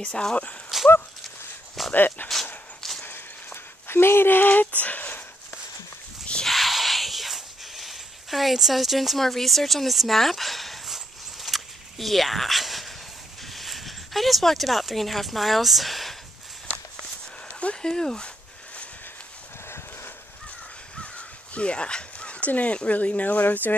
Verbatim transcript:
Peace out. Woo! Love it. I made it. Yay! Alright, so I was doing some more research on this map. Yeah. I just walked about three and a half miles. Woohoo! Yeah. Didn't really know what I was doing.